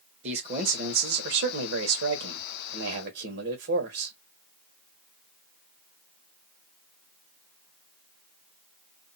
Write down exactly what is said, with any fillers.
These coincidences are certainly very striking, and they have a cumulative force.